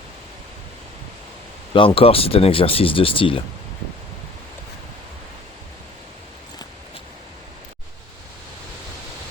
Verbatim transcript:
Là encore, c'est un exercice de style.